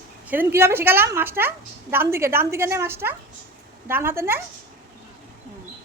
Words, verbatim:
সেদিন কীভাবে শেখালাম মাছটা? ডান দিকে ডান দিকে নে মাছটা, ডান হাতে নে।